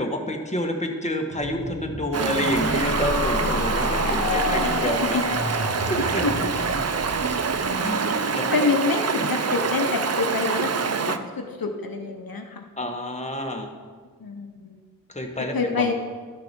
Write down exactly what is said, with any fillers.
แบบว่าไปเที่ยวแล้วไปเจอพายุทอร์นาโดอะไรอย่างนี้ก็โอ้โหแต่มินไม่ถึงกับตื่นเต้นแต่คือเวลาสุดๆอะไรอย่างเงี้ยค่ะอ๋ออืมเคยไปแล้วเคยไป